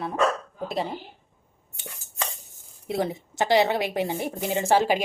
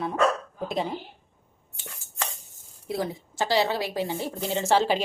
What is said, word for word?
పొట్టిగానే ఇదిగోండి చక్కగా ఎర్రగా వేగిపోయిందండి. ఇప్పుడు దీన్ని రెండు సార్లు కడిగి